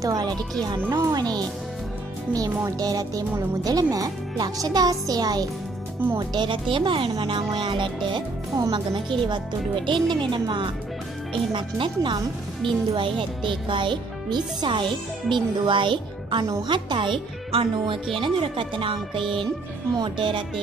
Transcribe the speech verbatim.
ඒත් ඔයාලට කියන්න ඕනේ. මේ මෝටර් රථයේ මුළු මුදලම ලක්ෂ දාසයයි. මෝටර් රථය බලනවා නම් ඔයාලට හෝමගම කිරිවත් උඩුවට එන්න වෙනවා. එහෙමත් නැත්නම් බිංදුවයි හැත්තෑ එකයි විස්සයි බිංදුවයි අනූ හතයි අනූව කියන දුරකථන අංකයෙන් මෝටර් රථය